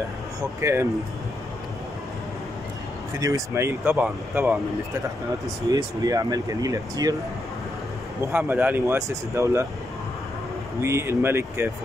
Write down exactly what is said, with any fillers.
حكام خديوي اسماعيل طبعا طبعا اللي افتتح قناة السويس وليه أعمال جليلة كتير، محمد علي مؤسس الدولة، والملك